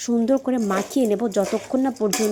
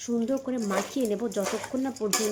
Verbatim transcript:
সুন্দর করে মাখিয়ে নেব যতক্ষণ না পর্যন্ত